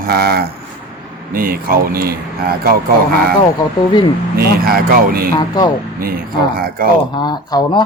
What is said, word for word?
หานี่เขานี่หาเก้าเก้าหาเก้าเขาตัววิ่งนี่หาเก้านี่หาเก้านี่เขาหาเก้าหาเขาเนาะ